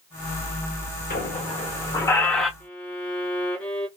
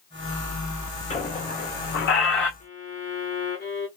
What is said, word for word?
(no speech)